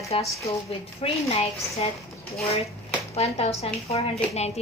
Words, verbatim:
Gasco with free Nike set worth one thousand four hundred ninety